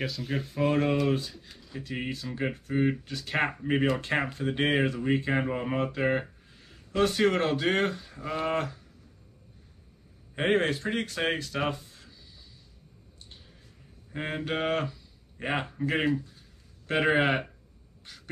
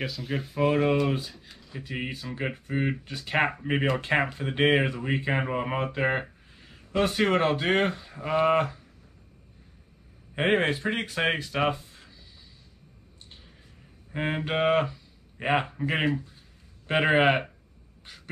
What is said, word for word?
get some good photos, get to eat some good food, just camp. Maybe I'll camp for the day or the weekend while I'm out there. We'll see what I'll do. Uh, anyways, pretty exciting stuff. And uh, yeah, I'm getting better at